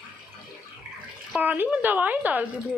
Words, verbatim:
पानी में दवाई डाल के भेज